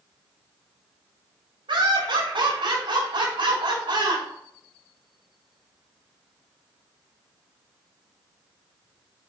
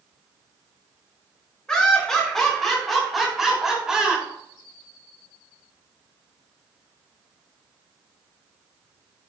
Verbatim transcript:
(no speech)